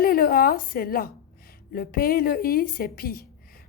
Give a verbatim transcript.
Le A, c'est La. Le P et le I, c'est Pi.